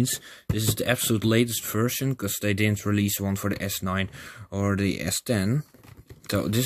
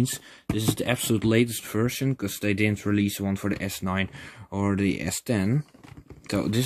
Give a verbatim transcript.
This is the absolute latest version, because they didn't release one for the S nine or the S ten. So this